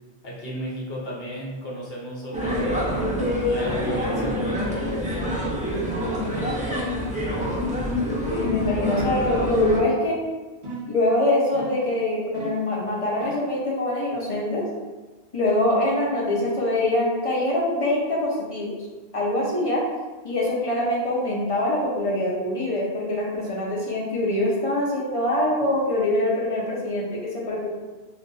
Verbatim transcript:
Aquí en México también conocemos sobre la electrificación de la carretera. Bienvenidos a Código Esquí. Luego de eso, de que ma- mataran a esos veinte jóvenes inocentes, luego en las noticias tú veías, cayeron veinte positivos, algo así ya, y eso claramente aumentaba la popularidad de Uribe, porque las personas decían que Uribe estaba haciendo algo, que Uribe era el primer presidente que se preocupó